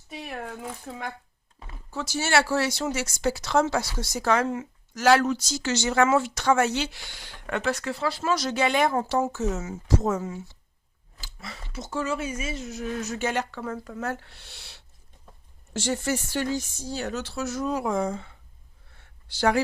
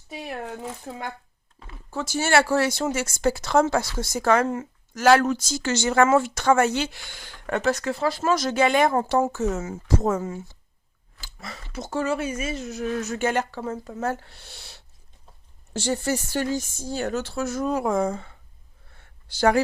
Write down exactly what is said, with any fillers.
Euh, donc ma... continuer la collection d'Expectrum parce que c'est quand même là l'outil que j'ai vraiment envie de travailler euh, parce que franchement je galère en tant que pour euh, pour coloriser je, je galère quand même pas mal. J'ai fait celui-ci l'autre jour, euh, j'arrive